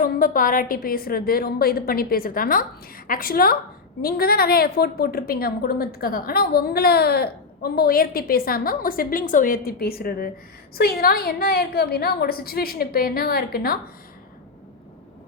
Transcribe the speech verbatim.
ரொம்ப பாராட்டி பேசுகிறது, ரொம்ப இது பண்ணி பேசுகிறது. ஆனால் ஆக்சுவலாக நீங்கள் தான் நிறைய எஃபோர்ட் போட்டிருப்பீங்க உங்கள் குடும்பத்துக்காக. ஆனால் உங்களை ரொம்ப உயர்த்தி பேசாமல் உங்கள் சிப்ளிங்ஸை உயர்த்தி பேசுகிறது. ஸோ இதனால் என்ன இருக்குது அப்படின்னா உங்களோட சுச்சுவேஷன் இப்போ என்னவாக இருக்குன்னா